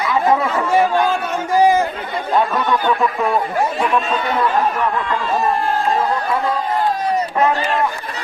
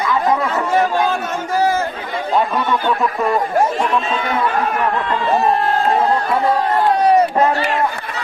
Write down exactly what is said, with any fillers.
এখনো পর্যন্ত সেখান থেকে অবস্থান ছিল